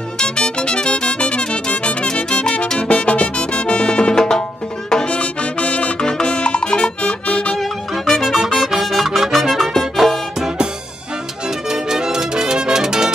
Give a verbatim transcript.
(no speech)